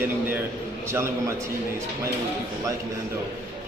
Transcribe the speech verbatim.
Getting there, gelling with my teammates, playing with people, liking Endo,